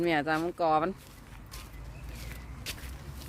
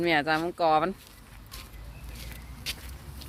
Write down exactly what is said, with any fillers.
แม่ตามมังกรมัน